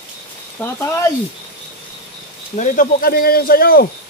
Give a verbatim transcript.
Tatay, narito po kami ngayon sa iyo.